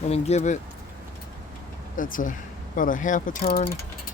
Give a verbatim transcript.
I'm going to give it, that's a, about a half a turn